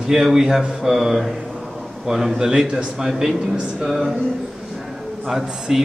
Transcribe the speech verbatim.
Here we have uh, one of the latest my paintings, uh, Art C